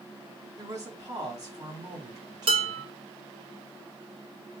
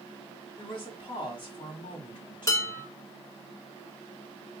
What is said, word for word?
There was a pause for a moment or two.